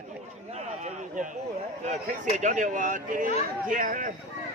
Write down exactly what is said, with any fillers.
开始交流啊，这天。